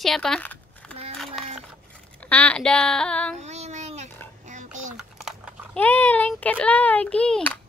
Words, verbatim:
Siapa? Mama. Ada. Yang mana? Yang pink. Ya, lengket lagi.